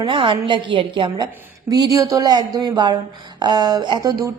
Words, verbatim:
না আনলাকি আর কি। আমরা ভিডিও তোলা একদমই বারণ, এত দূর